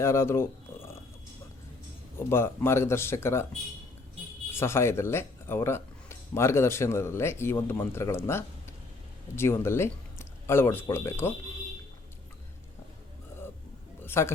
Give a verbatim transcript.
ಯಾರಾದರೂ ಒಬ್ಬ ಮಾರ್ಗದರ್ಶಕರ ಸಹಾಯದಲ್ಲೇ ಅವರ ಮಾರ್ಗದರ್ಶನದಲ್ಲೇ ಈ ಒಂದು ಮಂತ್ರಗಳನ್ನು ಜೀವನದಲ್ಲಿ ಅಳವಡಿಸ್ಕೊಳ್ಬೇಕು. ಸಾಕಷ್ಟು